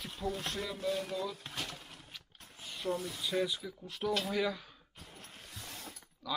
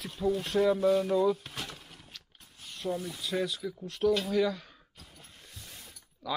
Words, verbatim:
pose her med noget, så min taske kunne stå her.